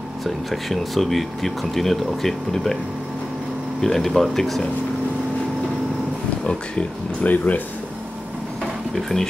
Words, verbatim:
It's an infection, so we give continue the, okay, put it back. Give antibiotics, yeah. Okay, let it rest. We finish.